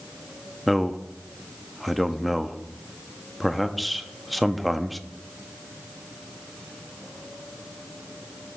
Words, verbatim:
No, I don't know. Perhaps sometimes.